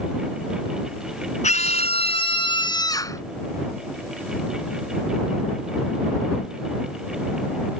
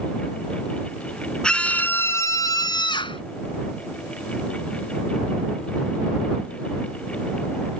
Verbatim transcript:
(no speech)